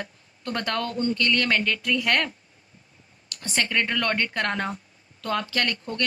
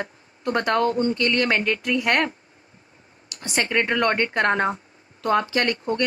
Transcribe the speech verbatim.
तो बताओ उनके लिए मैंडेटरी है सेक्रेटरियल ऑडिट कराना, तो आप क्या लिखोगे?